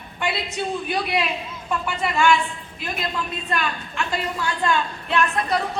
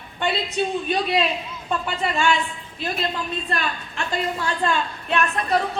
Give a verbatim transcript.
पहिले चिव योग्य पप्पाचा घास योग्य मम्मीचा आता यो माझा हे असं करू